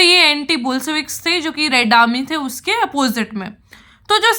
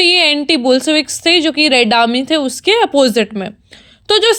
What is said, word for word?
ये anti Bolsheviks थे जो कि रेड आर्मी थे उसके अपोजिट में। तो जो